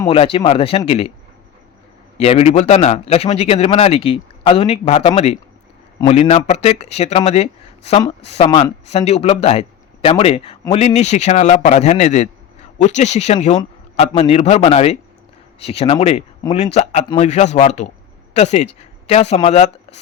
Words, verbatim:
मुलाचे मार्गदर्शन केले। यावेळी बोलताना लक्ष्मणजी केंद्रे म्हणाले की आधुनिक भारतामध्ये मुलींना प्रत्येक क्षेत्रामध्ये सम समान संधी उपलब्ध आहेत, त्यामुळे मुलींनी शिक्षणाला प्राधान्य देत उच्च शिक्षण घेऊन आत्मनिर्भर बनावे। शिक्षणामुळे मुलींचा आत्मविश्वास वाढतो, तसेच त्या समाजात